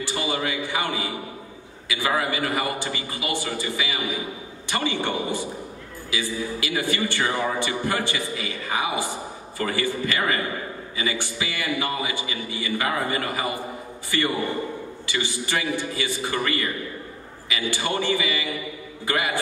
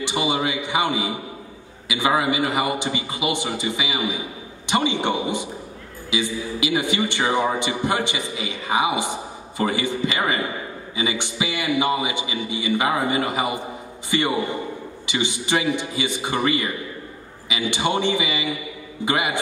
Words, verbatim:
Tulare County environmental health to be closer to family. Tony goals is in the future are to purchase a house for his parent and expand knowledge in the environmental health field to strengthen his career. And Tony Vang graduated